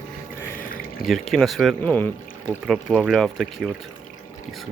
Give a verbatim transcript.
Дірки на свер... ну, проплавляв такі от.